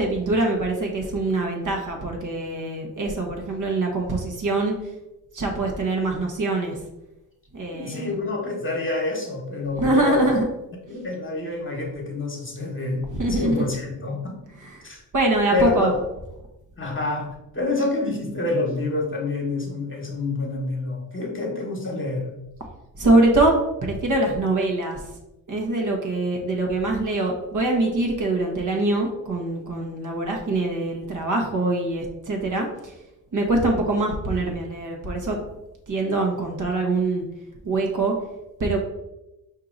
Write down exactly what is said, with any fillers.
de pintura me parece que es una ventaja, porque eso, por ejemplo, en la composición ya puedes tener más nociones. Eh... Sí, uno pensaría eso, pero en la vida imagínate que no sucede cien por ciento. Bueno, de a pero, poco. Ajá, pero eso que dijiste de los libros también es un, es un buen anhelo. ¿Qué, qué te gusta leer? Sobre todo, prefiero las novelas. Es de lo que, de lo que más leo. Voy a admitir que durante el año, con, con la vorágine del trabajo y etcétera, me cuesta un poco más ponerme a leer. Por eso tiendo a encontrar algún hueco, pero